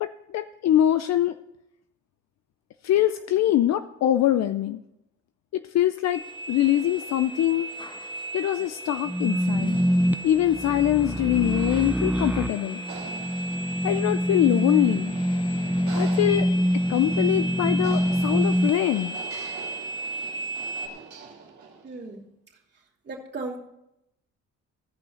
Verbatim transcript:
but that emotion feels clean, not overwhelming. It feels like releasing something that was stuck inside. Even silence during rain feels comfortable. I do not feel lonely. I feel accompanied by the sound of rain. Hmm. That com-